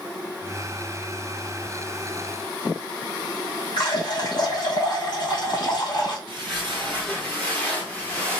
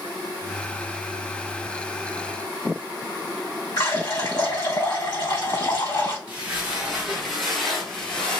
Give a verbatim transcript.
(no speech)